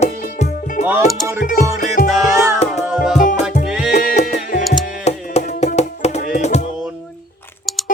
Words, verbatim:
অমর করে দাও আমাকে এই মন